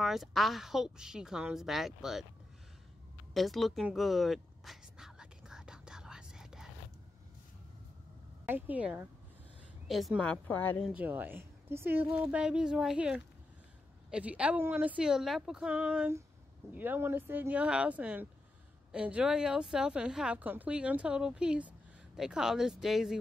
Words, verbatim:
I hope she comes back, but it's looking good. But it's not looking good. Don't tell her I said that. Right here is my pride and joy. You see the little babies right here? If you ever want to see a leprechaun, you don't want to sit in your house and enjoy yourself and have complete and total peace, they call this Daisy